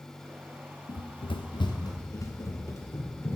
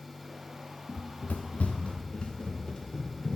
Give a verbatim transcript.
(no speech)